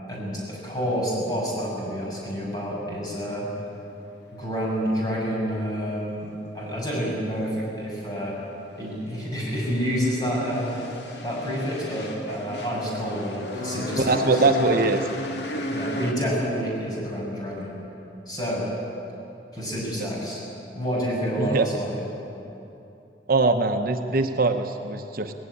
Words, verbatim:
And of course, the boss that I'm going to be asking you about is uh, Grand Dragon. Um, I, I don't even know if if, uh, he, if he uses that uh, that prefix, but uh, I just call him. But that's what that's what he is. Yeah, he definitely is a Grand Dragon. So, Placidusax, what do you feel about yeah. this fight? Oh man, this this fight was was just